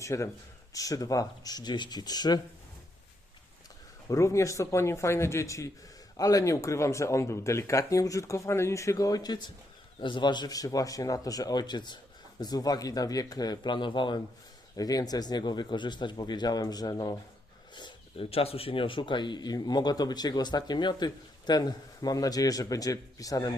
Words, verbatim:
siedem trzy dwa trzydzieści trzy. Również są po nim fajne dzieci, ale nie ukrywam, że on był delikatniej użytkowany niż jego ojciec, zważywszy właśnie na to, że ojciec z uwagi na wiek planowałem więcej z niego wykorzystać, bo wiedziałem, że no, czasu się nie oszuka i, i mogą to być jego ostatnie mioty. Ten mam nadzieję, że będzie pisane